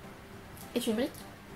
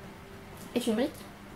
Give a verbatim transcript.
Es-tu une brique ?